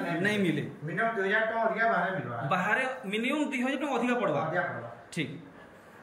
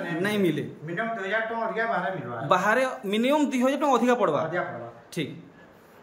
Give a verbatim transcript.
नहीं मिले मिनिमम दो हज़ार टका अधिका बाहर मिलवा बाहर मिनिमम दो हज़ार टका अधिका पड़वा ठीक